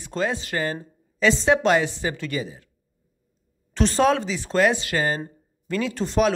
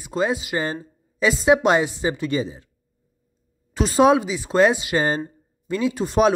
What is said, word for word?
this question step by step together. To solve this question, we need to follow